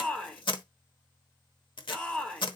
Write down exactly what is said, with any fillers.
Die! Die!